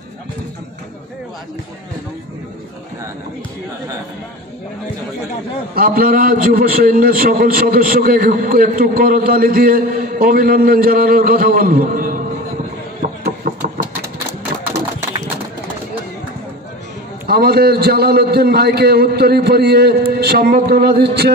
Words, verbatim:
আপনারা যুব সৈন্যের সকল সদস্যকে একটু করতালি দিয়ে অভিনন্দন জানানোর কথা বলবো। আমাদের জালালউদ্দিন ভাইকে উত্তরী পরিয়ে সম্বর্ধনা দিচ্ছে।